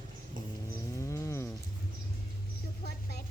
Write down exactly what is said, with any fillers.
อืมทุกคนไป